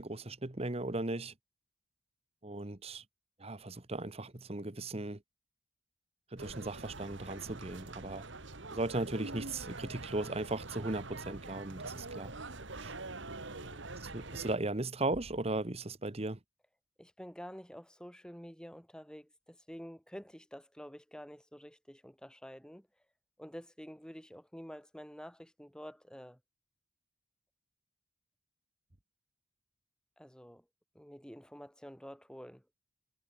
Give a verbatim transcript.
große Schnittmenge oder nicht? Und ja, versuche da einfach mit so 'nem gewissen kritischen Sachverstand ranzugehen. Aber sollte natürlich nichts kritiklos einfach zu hundert Prozent glauben, das ist klar. Bist du bist du da eher misstrauisch oder wie ist das bei dir? Ich bin gar nicht auf Social Media unterwegs, deswegen könnte ich das, glaube ich, gar nicht so richtig unterscheiden. Und deswegen würde ich auch niemals meine Nachrichten dort, äh also, mir die Information dort holen.